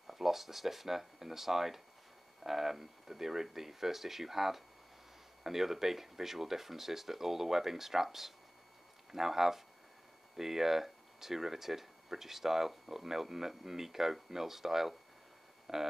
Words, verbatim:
I've lost the stiffener in the side um, that the, the first issue had, and the other big visual difference is that all the webbing straps now have the uh, two riveted British style or Mil Meco mill style uh,